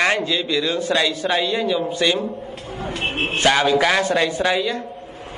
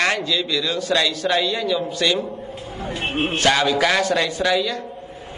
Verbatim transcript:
anh dễ bị rương sray sray á nhôm xím xà bị cá sray sray á